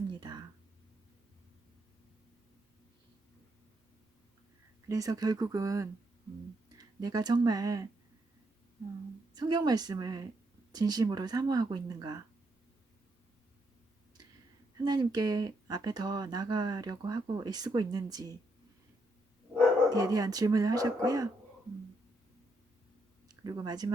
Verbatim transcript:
합니다. 그래서 결국은 음, 내가 정말 어, 성경 말씀을 진심으로 사모하고 있는가, 하나님께 앞에 더 나가려고 하고 애쓰고 있는지에 대한 질문을 하셨고요. 음, 그리고 마지막